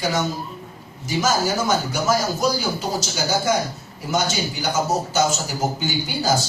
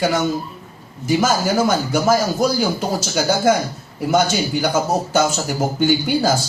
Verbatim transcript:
kanang demand nga naman gamay ang volume tungod sa kadaghan. Imagine pila ka buok tao sa tibuok Pilipinas